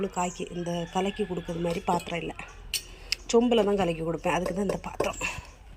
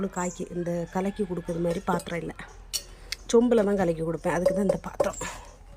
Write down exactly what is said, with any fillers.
காய்க்கு இந்த கலக்கி கொடுக்குறது மாதிரி பாத்திரம் இல்லை, சொம்பில் தான் கலக்கி கொடுப்பேன். அதுக்கு தான் இந்த பாத்திரம்.